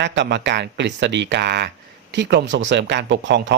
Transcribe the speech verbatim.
ณะกรรมการกฤษฎีกาที่กรมส่งเสริมการปกครองท้อง